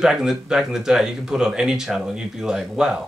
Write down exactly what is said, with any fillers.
Back in the back in the day, you could put on any channel and you'd be like, wow,